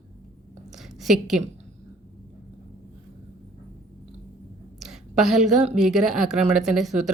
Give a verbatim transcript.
സിക്കിം. പഹൽഗാം ഭീകര ആക്രമണത്തിൻ്റെ സൂത്ര